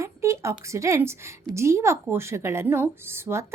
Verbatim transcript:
aunty accidents ಜೀವಕೋಶಗಳನ್ನು ಸ್ವತಃ